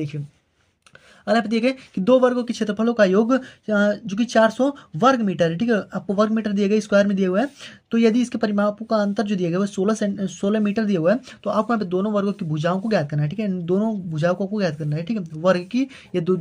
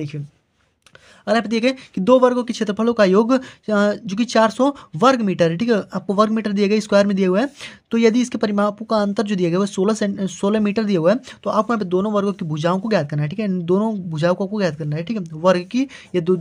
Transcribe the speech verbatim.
अगर आप दिए गए कि दो वर्गों के क्षेत्रफलों का योग जो कि चार सौ वर्ग मीटर है, ठीक है, आपको वर्ग मीटर दिया गया, स्क्वायर में दिया हुआ है, तो यदि इसके परिमापों का अंतर जो दिया गया है सोलह सोलह मीटर दिया हुआ है, तो आपको यहाँ पे दोनों वर्गों की भुजाओं को ज्ञात करना है, ठीक है, दोनों भुजाओं को ज्ञात करना है, ठीक है, वर्ग की ये दो